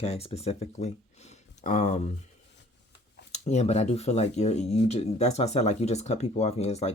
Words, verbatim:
okay, specifically. Um, yeah, but I do feel like you're, you just, that's why I said, like, you just cut people off and it's like,